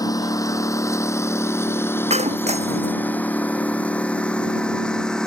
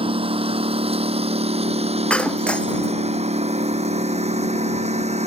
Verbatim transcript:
(no speech)